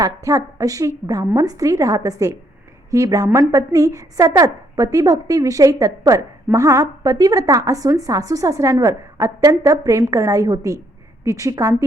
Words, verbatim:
साक्षात अशी ब्राह्मण स्त्री राहत असे. ही ब्राह्मण पत्नी सतत पतिभक्तीविषयी तत्पर महापतिव्रता असून सासू सासऱ्यांवर अत्यंत प्रेम करणारी होती. तिची कांती